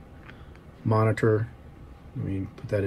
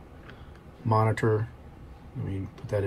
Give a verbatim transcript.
monitor. Let me put that